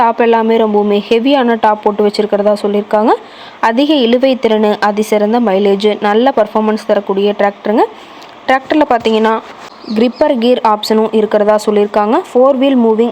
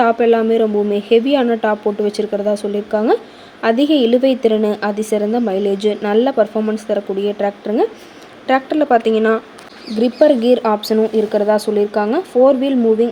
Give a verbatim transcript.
Top எல்லாமே ரொம்பவுமே ஹெவியான டாப் போட்டு வச்சுருக்கிறதா சொல்லியிருக்காங்க. அதிக இழுவை திறன், அதிசிறந்த மைலேஜ், நல்ல பர்ஃபார்மன்ஸ் தரக்கூடிய டிராக்டருங்க. டிராக்டரில் பார்த்தீங்கன்னா கிரிப்பர் கீர் ஆப்ஷனும் இருக்கிறதா சொல்லியிருக்காங்க. Four wheel moving